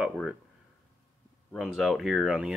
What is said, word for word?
where it runs out here on the